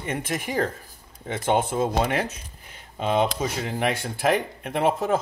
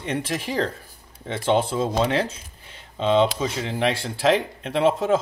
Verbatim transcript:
into here. It's also a one inch. I'll push it in nice and tight, and then I'll put a